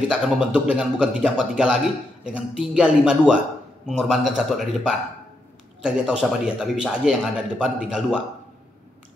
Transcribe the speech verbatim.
Kita akan membentuk dengan bukan tiga empat tiga lagi, dengan tiga lima dua, mengorbankan satu dari depan. Kita tidak tahu siapa dia, tapi bisa aja yang ada di depan tinggal dua.